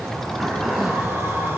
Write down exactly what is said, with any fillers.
(no speech)